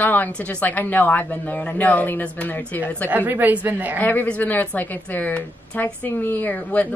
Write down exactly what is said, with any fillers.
song to just like, I know I've been there, and I know right. Alina's been there too. It's like everybody's been there. Everybody's been there. It's like if they're texting me or what